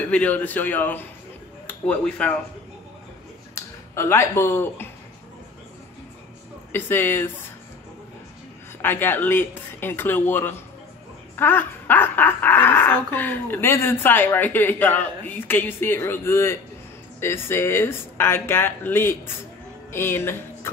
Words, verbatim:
video to show y'all what we found. A light bulb. It says I got lit in Clearwater. It's so cool. This is tight right here, y'all. Yeah. Can you see it real good? It says I got lit in